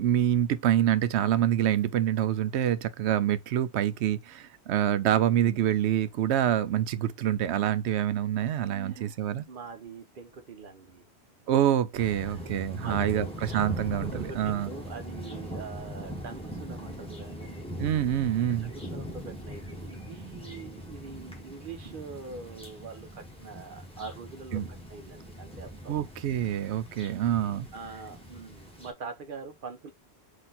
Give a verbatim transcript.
మీ ఇంటి పైన అంటే చాలామందికి ఇలా ఇండిపెండెంట్ హౌస్ ఉంటే చక్కగా మెట్లు పైకి ఆహ్, డాబా మీదకి వెళ్ళి కూడా మంచి గుర్తులుంటాయి. అలాంటివేమైనా ఉన్నాయా? అలా ఏమైనా చేసేవారా? మాది పెంకుటిల్లండి. ఓకే. ఓకే. మాకు హాయిగా ప్రశాంతంగా ఉంటది. ఆ! పెంకుటిల్లు అది ఆహ్, టంకుసులం అంటారు చూడండి. హ్మ్. హ్మ్. హ్మ్. టంకుసులంతో కట్టిన ఇల్లు. ఇది ఇది ఇంగ్లీషు వాళ్ళు కట్టిన ఆ రోజులలో హ్మ్. కట్టిన ఇల్లండి. అంటే అప్పుడు ఓకే. ఓకే. ఆ! ఆహ్, హ్మ్. మా తాతగారు పంతులు